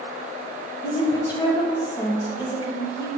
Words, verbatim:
This imperturbable scent is a confused